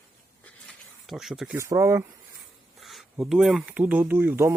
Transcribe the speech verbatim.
Так що такі справи. Годуємо, тут годую, вдома.